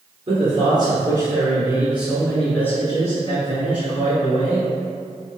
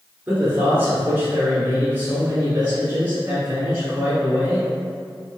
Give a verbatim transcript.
But the thoughts of which there indeed so many vestiges have vanished quite away?